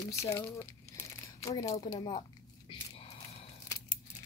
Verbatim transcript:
So we're gonna open them up.